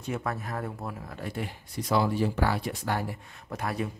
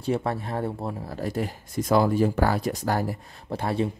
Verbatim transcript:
chia bánh hai đồng bọn ở đây thế xì xò thì dương prai chợ đài này và thay dương